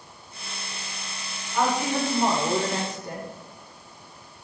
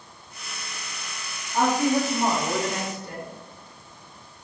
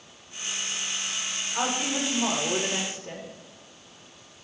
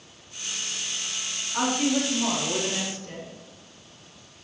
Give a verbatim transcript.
I'll see her tomorrow or the next day.